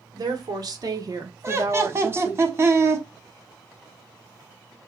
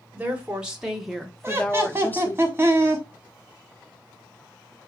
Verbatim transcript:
Therefore stay here, for thou art justly